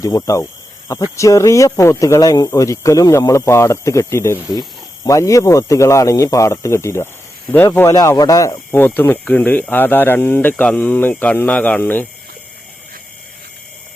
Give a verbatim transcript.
ബുദ്ധിമുട്ടാവും. അപ്പൊ ചെറിയ പോത്തുകളെ ഒരിക്കലും നമ്മൾ പാടത്ത് കെട്ടിയിടരുത്. വലിയ പോത്തുകളാണെങ്കിൽ പാടത്ത് കെട്ടിയിടുക. ഇതേപോലെ അവിടെ പോത്ത് നിൽക്കുന്നുണ്ട്. അതാ രണ്ട് കണ്ണ് കണ്ണാ കണ്ണ്